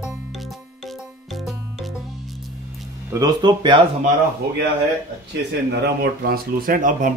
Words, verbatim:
तो दोस्तों प्याज हमारा हो गया है अच्छे से नरम और ट्रांसलूसेंट। अब हम